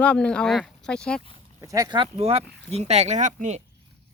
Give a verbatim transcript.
รอบหนึ่งเอาไฟแช็กไฟแช็กครับดูครับยิงแตกเลยครับนี่